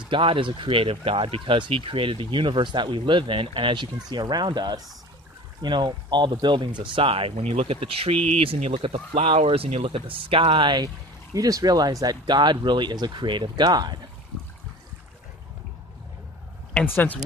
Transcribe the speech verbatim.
God is a creative God because he created the universe that we live in, and as you can see around us, you know, all the buildings aside, when you look at the trees and you look at the flowers and you look at the sky, you just realize that God really is a creative God. And since